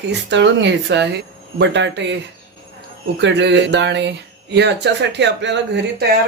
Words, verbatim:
किस तळून घ्यायचं आहे. बटाटे, उकडलेले दाणे याच्यासाठी आपल्याला घरी तयार